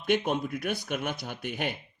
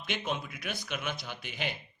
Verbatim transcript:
आपके कॉम्पिटिटर्स करना चाहते हैं।